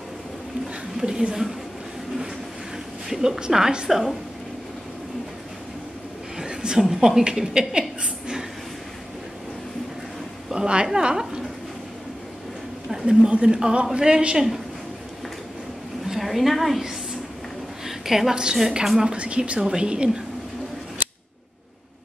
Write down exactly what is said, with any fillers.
but it isn't. But it looks nice though. Some wonky bits. But I like that. Like the modern art version. Very nice. Okay, I'll have to turn the camera off because it keeps overheating.